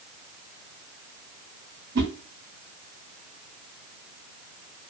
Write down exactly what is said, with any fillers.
(no speech)